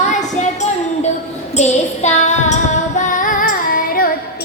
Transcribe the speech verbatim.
ആശ കൊണ്ടു വേസ്താ